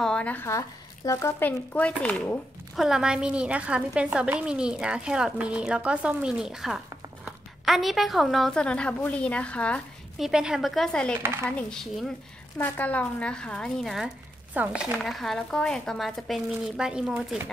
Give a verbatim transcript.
อ๋อนะคะแล้วก็เป็นกล้วยจิ๋วผลไม้มินินะคะมีเป็นสตรอเบอรี่มินินะแครอทมินิแล้วก็ส้มมินิค่ะอันนี้เป็นของน้องจากนนทบุรีนะคะมีเป็นแฮมเบอร์เกอร์ไซส์เล็กนะคะหนึ่งชิ้นมาการองนะคะนี่นะสองชิ้นนะคะแล้วก็อย่างต่อมาจะเป็นมินิบันอิโมจิ